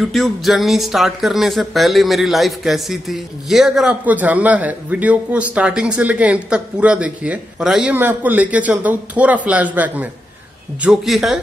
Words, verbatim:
YouTube journey start करने से पहले मेरी लाइफ कैसी थी, ये अगर आपको जानना है वीडियो को स्टार्टिंग से लेके एंड तक पूरा देखिए। और आइए मैं आपको लेके चलता हूँ थोड़ा फ्लैशबैक में, जो कि है